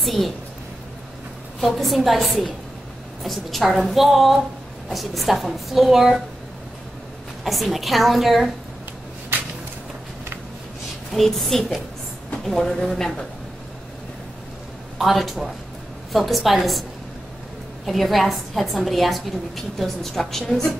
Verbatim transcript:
Seeing. Focusing by seeing. I see the chart on the wall. I see the stuff on the floor. I see my calendar. I need to see things in order to remember them. Auditory. Focus by listening. Have you ever asked, had somebody ask you to repeat those instructions?